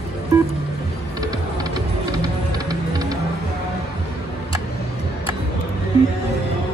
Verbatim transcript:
(no speech)